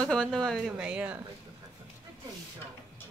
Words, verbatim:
可温度外面就没了。